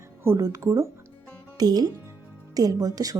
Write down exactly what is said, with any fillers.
হলুদ গুঁড়ো, তেল, তেল বলতে